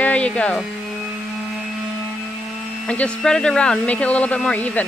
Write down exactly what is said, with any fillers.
There you go. And just spread it around, make it a little bit more even.